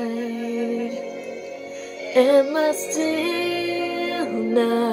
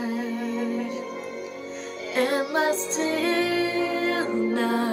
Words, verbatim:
Am I still not?